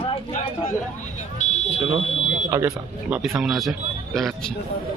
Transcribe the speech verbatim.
চলো আগে বাপি সামনে আছে, দেখাচ্ছি।